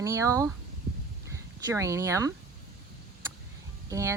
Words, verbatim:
perennial geranium. And